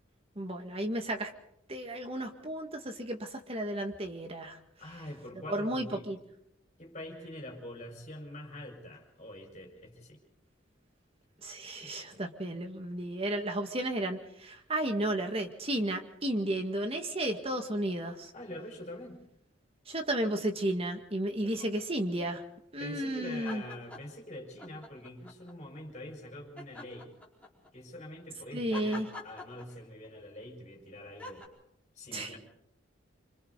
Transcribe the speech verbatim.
Bueno, ahí me sacaste algunos puntos, así que pasaste a la delantera, Ay, por pero por cuatro muy poquito. puntitos. ¿Qué país tiene la población más alta hoy? Este, este sí. Sí, yo también. y eran- las opciones eran, ay no, la red, China, India, Indonesia y Estados Unidos. Ah, le erré yo también. Yo también puse China y, me- y dice que es India. Pensé que Mm, era, pensé que era China, porque incluso en un momento habían sacado como una ley que solamente podías tirar, sí. a no ser muy bien a la ley, te voy a tirar algo similar.